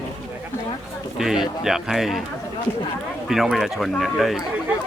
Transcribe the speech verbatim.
ที่อยากให้พี่น้องประชาชนเนี่ยได้